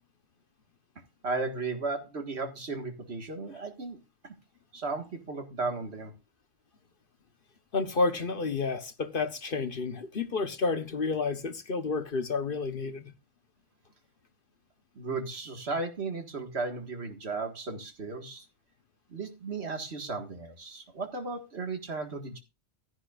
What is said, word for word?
I agree, but do they have the same reputation? I think some people look down on them. Unfortunately, yes, but that's changing. People are starting to realize that skilled workers are really needed. Good society needs all kind of different jobs and skills. Let me ask you something else. What about early childhood education?